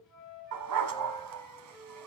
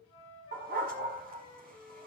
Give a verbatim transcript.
(no speech)